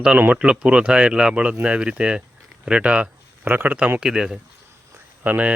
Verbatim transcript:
પોતાનો મતલબ પૂરો થાય એટલે આ બળદને આવી રીતે રેઢા રખડતા મૂકી દે છે અને